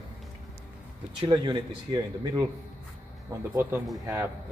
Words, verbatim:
The chiller unit is here in the middle. On the bottom we have